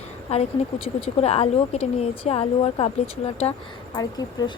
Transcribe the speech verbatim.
আর এখানে কুচি কুচি করে আলুও কেটে নিয়েছি। আলু আর কাবলি ছোলাটা আর কি